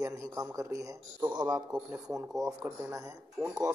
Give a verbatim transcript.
यह नहीं काम कर रही है तो अब आपको अपने फ़ोन को ऑफ कर देना है। फ़ोन को